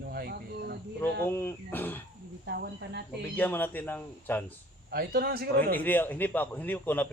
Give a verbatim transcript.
Yung highway. Ano? Pero kung bitawan pa natin, mabigyan mo natin ng chance. Ah, ito na lang siguro. Hindi, hindi pa ako, hindi ko na